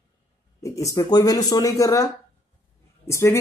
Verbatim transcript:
इस पे कोई वैल्यू शो नहीं कर रहा, इस पे भी